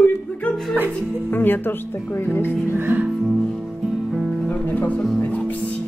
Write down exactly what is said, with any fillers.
У меня тоже такое есть.